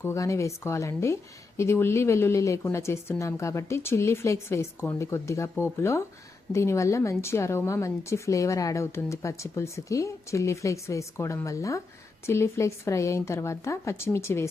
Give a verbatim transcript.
తక్కువగానే వేసుకోవాలండి. ఇది ఉల్లి వెల్లుల్లి లేకుండా చేస్తున్నాం కాబట్టి చిల్లీ ఫ్లేక్స్ వేసుకోండి కొద్దిగా పోపులో. దీనివల్ల మంచి అరోమా, మంచి ఫ్లేవర్ యాడ్ అవుతుంది పచ్చి పులుసుకి చిల్లీ ఫ్లేక్స్ వేసుకోవడం వల్ల. చిల్లీ ఫ్లేక్స్ ఫ్రై అయిన తర్వాత పచ్చిమిర్చి వేసుకోండి.